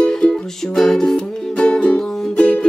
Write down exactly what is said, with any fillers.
puxo o ar do fundo longo e